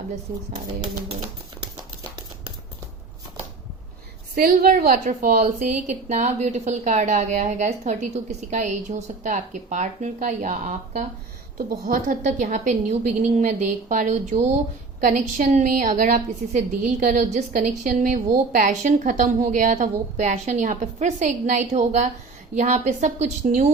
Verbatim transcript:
Blessings आ रहे हैं। Silver waterfall से कितना ब्यूटीफुल कार्ड आ गया है गाइस। थर्टी टू किसी का एज हो सकता है, आपके पार्टनर का या आपका, तो बहुत हद तक यहाँ पे न्यू बिगिनिंग में देख पा रहे हो। जो कनेक्शन में अगर आप किसी से डील कर रहे हो, जिस कनेक्शन में वो पैशन खत्म हो गया था, वो पैशन यहाँ पे फिर से इग्नाइट होगा। यहाँ पे सब कुछ न्यू